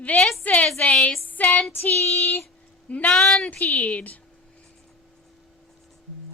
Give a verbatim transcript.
This is a Senti non-ped.